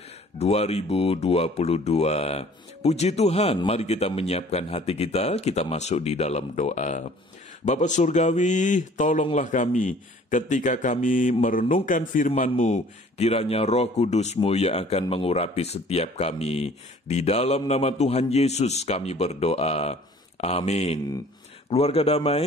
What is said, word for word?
dua ribu dua puluh dua. Puji Tuhan, mari kita menyiapkan hati kita, kita masuk di dalam doa. Bapa Surgawi, tolonglah kami ketika kami merenungkan firman-Mu, kiranya Roh Kudus-Mu yang akan mengurapi setiap kami. Di dalam nama Tuhan Yesus kami berdoa. Amin. Keluarga damai,